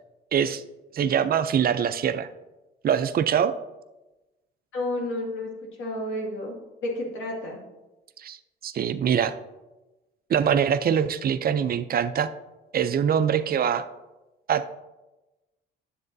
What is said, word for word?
Es, se llama afilar la sierra. ¿Lo has escuchado? No, no, no he escuchado eso. ¿De qué trata? Sí, mira, la manera que lo explican y me encanta es de un hombre que va a